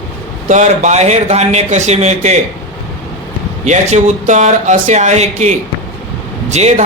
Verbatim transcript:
तर बाहेर धान्य कसे मिळते? याचे उत्तर असे आहे की जे